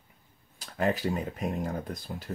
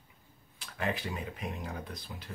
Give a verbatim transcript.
I actually made a painting out of this one too.